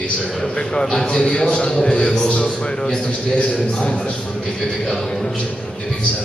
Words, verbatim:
Ante Dios Todopoderoso y ante ustedes, hermanos, porque yo he pecado mucho de pensar